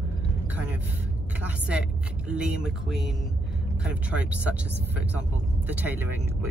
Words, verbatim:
kind of classic Lee McQueen kind of tropes, such as, for example, the tailoring, which